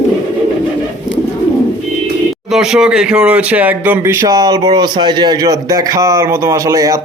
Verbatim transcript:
দর্শক এখানে রয়েছে একদম বিশাল বড় সাইজে একজোড়া দেখার মতো আসলে